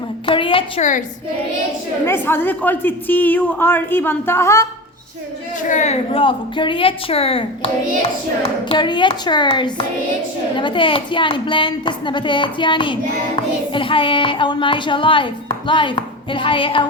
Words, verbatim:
creatures. مس حضرتك قلتي تي يو ار اي بنطقها sure. برافو. creature creatures نباتات يعني plants. نباتات يعني الحياة أو المعيشة life life الحياة أو